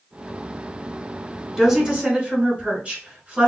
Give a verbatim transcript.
Josie descended from her perch, flushed